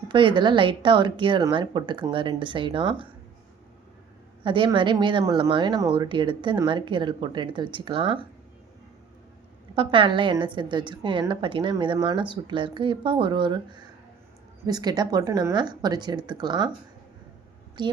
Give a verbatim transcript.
இப்போ இதில் லைட்டாக ஒரு கீரல் மாதிரி போட்டுக்கோங்க ரெண்டு சைடும். அதே மாதிரி மீதமுள்ள மாவை நம்ம உருட்டி எடுத்து இந்த மாதிரி கீரல் போட்டு எடுத்து வச்சுக்கலாம். இப்போ பேனில் எண்ணெய் சேர்த்து வச்சுருக்கோம். எண்ணெய் பார்த்திங்கன்னா மிதமான சூட்டில் இருக்குது. இப்போ ஒரு ஒரு பிஸ்கெட்டாக போட்டு நம்ம பொரித்து எடுத்துக்கலாம்.